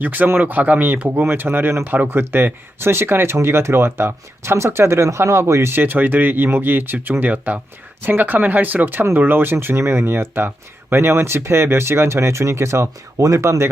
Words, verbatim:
육성으로 과감히 복음을 전하려는 바로 그때 순식간에 전기가 들어왔다. 참석자들은 환호하고 일시에 저희들의 이목이 집중되었다. 생각하면 할수록 참 놀라우신 주님의 은혜였다. 왜냐하면 집회의 몇 시간 전에 주님께서 오늘 밤 내가